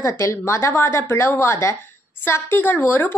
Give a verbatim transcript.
தமிழகத்தில் மதவாத பிளவுவாத சக்திகள் ஒரு